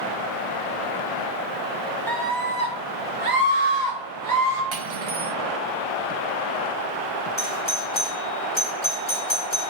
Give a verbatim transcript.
(no speech)